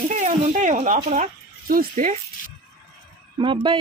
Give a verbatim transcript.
ఇంకా ఏమైనా ఉంటాయేమో లోపల చూస్తే. మా అబ్బాయి